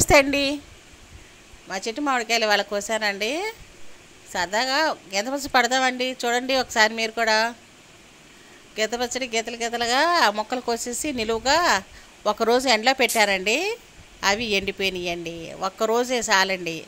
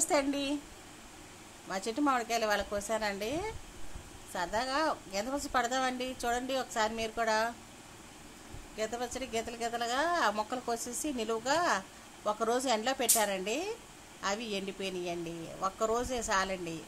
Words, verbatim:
నమస్తే అండి. మా చెట్టు మామిడికాయలు వాళ్ళ కోసానండి. సరదాగా గీత పచ్చడి పడదామండి. చూడండి ఒకసారి మీరు కూడా. గీత పచ్చడి గీతలు గీతలుగా మొక్కలు కోసేసి నిలువుగా ఒకరోజు ఎండలో పెట్టారండి. అవి ఎండిపోయినాయండి. ఒక్కరోజే చాలండి.